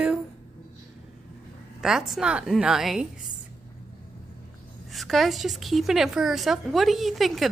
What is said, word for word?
That's not nice. Sky's just keeping it for herself. What do you think of